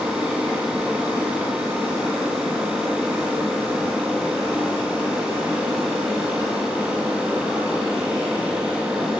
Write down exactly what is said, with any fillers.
(no speech)